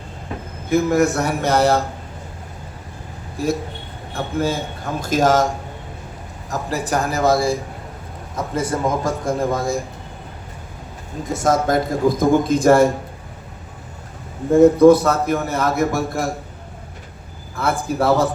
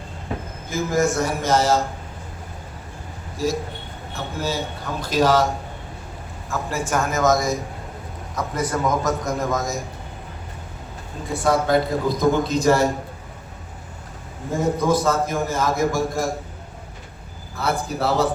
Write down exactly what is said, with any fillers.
फिर मेरे जहन में आया कि अपने हम ख्याल, अपने चाहने वाले, अपने से मोहब्बत करने वाले, उनके साथ बैठ कर गुफ्तगू की जाए। मेरे दो साथियों ने आगे बढ़कर आज की दावत